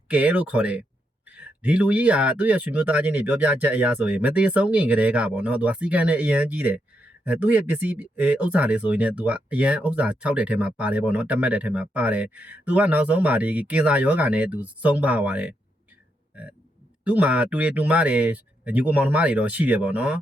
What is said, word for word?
ကဲလို့ခေါ်တယ်ဒီလူကြီးကသူ့ရဲ့ရွှေမျိုးသားချင်းတွေပြောပြချက်အရာဆိုရင်မသေးဆုံးခင်ကလေးကပေါ့နော်သူကစီကံနဲ့အရန်ကြီးတယ်အဲသူ့ရဲ့ပစ္စည်းဥစ္စာလေးဆိုရင်လည်းသူကအရန်ဥစ္စာ၆တဲ့ထဲမှာပါတယ်ပေါ့နော်တတ်မှတ်တဲ့ထဲမှာပါတယ်သူကနောက်ဆုံးမှာဒီကင်ဆာယောဂါနဲ့သူဆုံးပါသွားတယ်အဲသူ့မှာတူရတူမတွေညီကိုမောင်နှမတွေတော့ရှိတယ်ပေါ့နော်